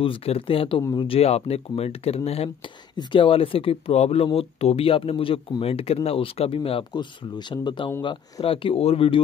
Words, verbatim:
Use करते हैं तो मुझे आपने कमेंट करना है। इसके हवाले से कोई प्रॉब्लम हो तो भी आपने मुझे कमेंट करना है, उसका भी मैं आपको सलूशन बताऊंगा। इस तरह की और वीडियो